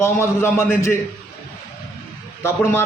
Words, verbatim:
form హౌస్కు సంబంధించి తప్పుడు